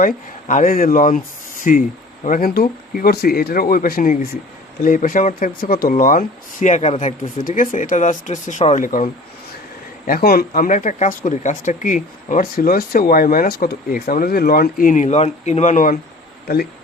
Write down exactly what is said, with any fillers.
আর এই যে loan C আমরা কিন্তু কি করছি এটার ওই পাশে নিয়ে গেছি, তাহলে এই পাশে আমার থাকতেছে কত লন সি আকারে থাকতেছে, ঠিক আছে। এটা জাস্ট হচ্ছে সরলীকরণ। এখন আমরা একটা কাজ করি, কাজটা কি আমার ছিল হচ্ছে ওয়াই মাইনাস কত এক্স, আমরা যদি লন ই নিই, লন ইন মান ওয়ান, তাহলে